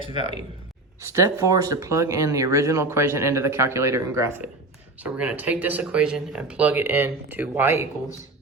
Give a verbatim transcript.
value. Step four is to plug in the original equation into the calculator and graph it. So we're going to take this equation and plug it in to y equals